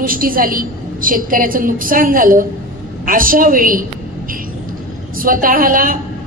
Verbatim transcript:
अतिवृष्टी झाली, शेतकऱ्याचं नुकसान झालं, अशा वेळी स्वतःला